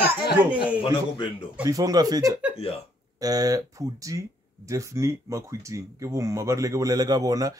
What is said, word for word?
bona go bendo before nga fetsa yeah eh Phuti Daphne Makhwiting ke bomma ba re le ke bolela ka bona